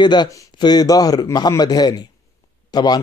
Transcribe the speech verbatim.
كده في ظهر محمد هاني طبعا.